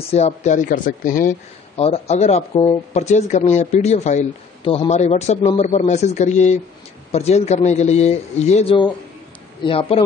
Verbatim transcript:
इससे आप तैयारी कर सकते हैं। और अगर आपको परचेज़ करनी है पीडीएफ फाइल तो हमारे व्हाट्सएप नंबर पर मैसेज करिए। परचेज़ करने के लिए ये जो यहाँ पर